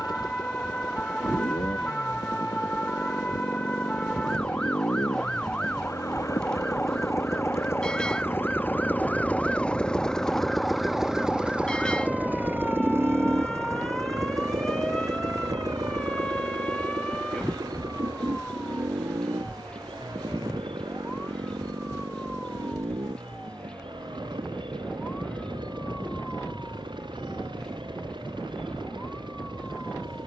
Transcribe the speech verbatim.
(no speech)